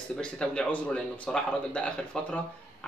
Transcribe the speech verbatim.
بس بيرسي تاو ليه عذره، لانه بصراحه الراجل ده اخر فتره